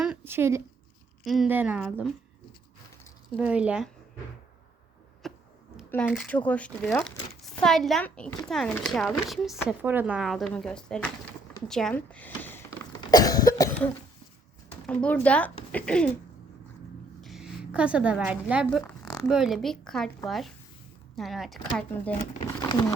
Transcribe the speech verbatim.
şeyinden aldım. Böyle. Bence çok hoş duruyor. Style'den iki tane bir şey aldım. Şimdi Sephora'dan aldığımı göstereceğim. Burada kasada verdiler. Böyle bir kart var. Yani artık kart mı de